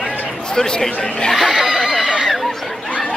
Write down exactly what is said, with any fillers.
一人しかいない。